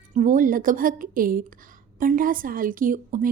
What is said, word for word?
वो लगभग एक पंद्रह साल की उम्र